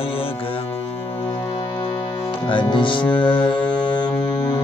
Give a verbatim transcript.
Ayagam Adisham